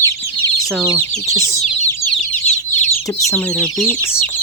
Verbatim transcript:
So you just dip some of their beaks